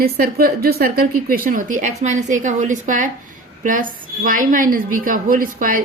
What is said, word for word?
circle जो circle की equation होती है एक्स माइनस ए का whole square plus Y minus B का होल स्क्वायर